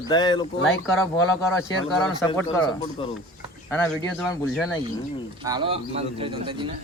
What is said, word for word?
બધાય લોકો લાઈક કરો, ફોલો કરો, શેર કરો અને સપોર્ટ કરો. સપોર્ટ કરો અને વિડિયો જોવાનું ભૂલશો નહીં. હાલો મંત્રી દંતાજીને